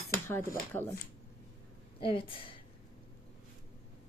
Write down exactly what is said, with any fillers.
Hadi bakalım. Evet.